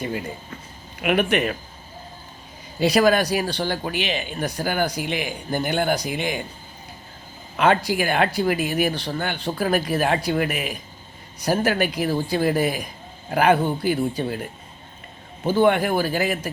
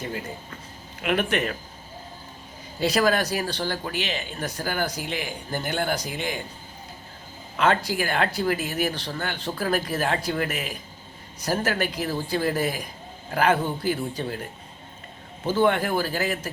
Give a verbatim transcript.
ഇവിടെ அடுத்து ரிஷபராசி என்று சொல்லக்கூடிய இந்த சிரராசியிலே, இந்த நிலராசியிலே ஆட்சிகிற ஆட்சி வீடு எது என்று சொன்னால் சுக்கிரனுக்கு இது ஆட்சி வீடு, சந்திரனுக்கு இது உச்ச வீடு, ராகுவுக்கு இது உச்ச வீடு. பொதுவாக ஒரு கிரகத்துக்கு